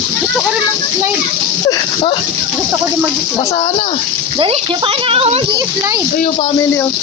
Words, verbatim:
Gusto ko rin mag-slide. Ha? Gusto ko din mag-slide. Basa na. Dali, paano ako mag-slide? Ay, yung family, oh.